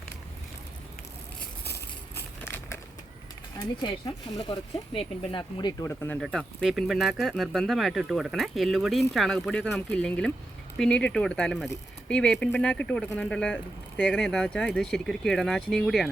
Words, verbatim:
അതിനുശേഷം നമ്മൾ കുറച്ച് വേപ്പിൻ പിണ്ണാക്കും കൂടി ഇട്ട് കൊടുക്കുന്നുണ്ട് കേട്ടോ. വേപ്പിൻ പിണ്ണാക്ക് നിർബന്ധമായിട്ട് ഇട്ട് കൊടുക്കണേ. എല്ലുപൊടിയും ചാണകപ്പൊടിയൊക്കെ നമുക്കില്ലെങ്കിലും പിന്നീട് ഇട്ട് കൊടുത്താലും മതി. അപ്പോൾ ഈ വേപ്പിൻ പിണ്ണാക്ക് ഇട്ട് കൊടുക്കുന്നുണ്ടുള്ള പ്രത്യേകത എന്താണെന്ന് വെച്ചാൽ ഇത് ശരിക്കും ഒരു കീടനാശിനിയും കൂടിയാണ്.